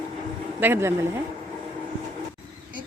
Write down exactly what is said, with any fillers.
দেখা দিলাম বেলে। হ্যাঁ